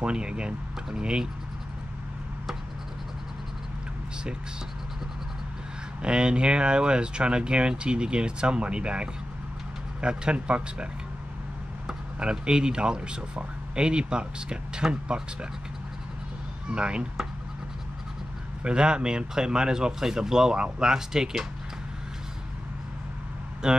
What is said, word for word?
twenty again, twenty-eight, twenty-six, and here I was trying to guarantee to give it some money back. Got ten bucks back out of eighty dollars so far. eighty bucks, got ten bucks back. Nine. For that, man, play might as well play the blowout. Last ticket.